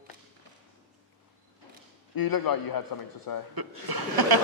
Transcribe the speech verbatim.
You look like you had something to say.